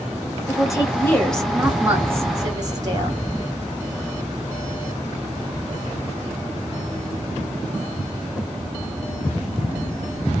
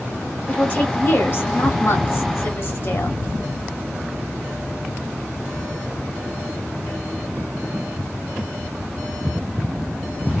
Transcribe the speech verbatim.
"It will take years, not months," said Mrs. Dale.